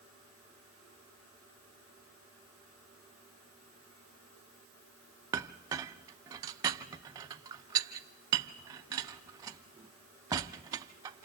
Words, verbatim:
(no speech)